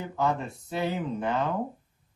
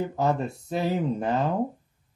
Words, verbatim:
are the same now